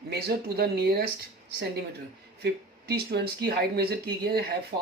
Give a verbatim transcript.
Major to the nearest centimetre. Fifty students की height measure की गई है।